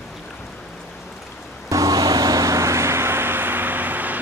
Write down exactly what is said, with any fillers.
(no speech)